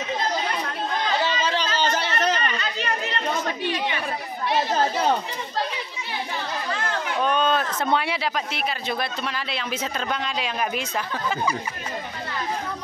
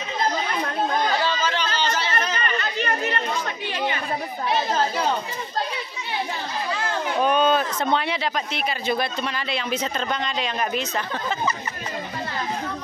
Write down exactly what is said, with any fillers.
Oh, semuanya dapat tikar juga, cuman ada yang bisa terbang, ada yang nggak bisa.